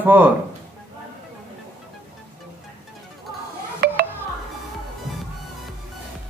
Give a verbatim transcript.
four.